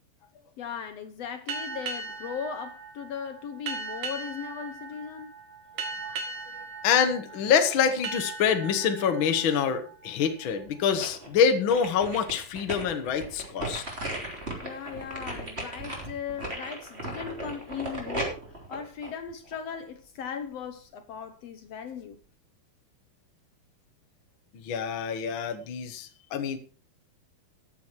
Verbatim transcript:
Yeah, and exactly they grow up to the to be more reasonable citizen. And less likely to spread misinformation or hatred because they know how much freedom and rights cost. Yeah, yeah, and right, uh, rights didn't come easily. Our freedom struggle itself was about this value. Yeah, yeah, these, I mean,